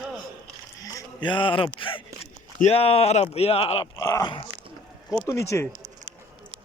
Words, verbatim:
ইয়া রব ইয়া রব ইয়া রব কত নিচে